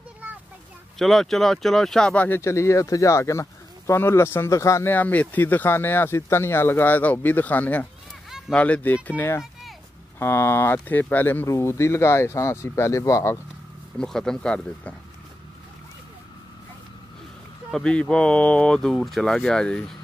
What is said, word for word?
चलो चलो चलो शाबाश चलिए उत्थे जाके ना तुहानू लसन दिखाने आ, मेथी दिखाने आ, असीं धनिया लगाए दा ओह भी दिखाने आ, नाले देखने आ। हाँ इत्थे पहले अमरूद ही लगाए सन असीं पहले बाग, इनू खत्म कर दिता। अभी बहुत दूर चला गया जी।